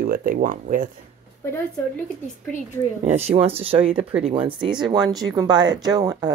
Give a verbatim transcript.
what they want with. But also, look at these pretty drills. Yeah, she wants to show you the pretty ones. These are ones you can buy at Joe. Uh,